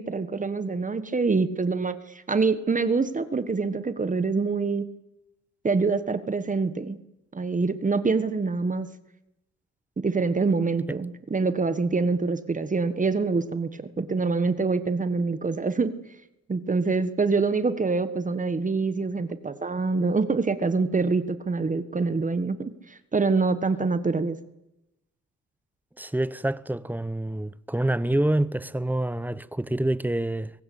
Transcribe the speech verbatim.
literal corremos de noche y pues lo más, a mí me gusta porque siento que correr es muy, te ayuda a estar presente, a ir, no piensas en nada más diferente al momento, en lo que vas sintiendo en tu respiración, y eso me gusta mucho, porque normalmente voy pensando en mil cosas. Entonces, pues yo lo único que veo pues son edificios, gente pasando, si acaso un perrito con el, con el dueño, pero no tanta naturaleza. Sí, exacto. Con, con un amigo empezamos a discutir de que